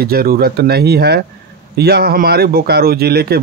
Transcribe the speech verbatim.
ज़रूरत नहीं है। यह हमारे बोकारो जिले के